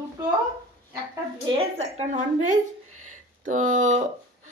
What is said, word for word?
দুটো, একটা ভেজ একটা নন ভেজ। তো